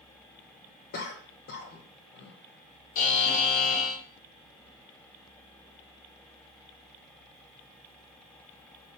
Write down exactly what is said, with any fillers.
(no speech)